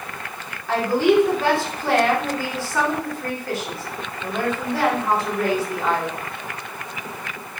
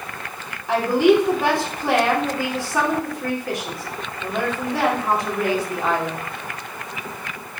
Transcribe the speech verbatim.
I believe the best plan will be to summon the three fishes and learn from them how to raise the island.